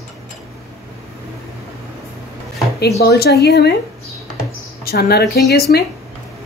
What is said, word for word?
एक बाउल चाहिए हमें, छानना रखेंगे इसमें।